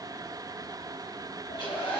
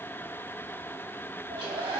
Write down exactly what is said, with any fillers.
(no speech)